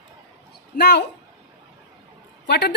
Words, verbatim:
Now, what are the